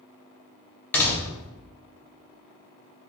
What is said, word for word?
(no speech)